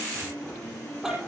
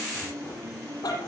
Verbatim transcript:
(no speech)